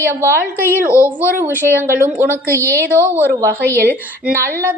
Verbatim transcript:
வாழ்க்கையில் ஒவ்வொரு விஷயங்களும் உனக்கு ஏதோ ஒரு வகையில் நல்லது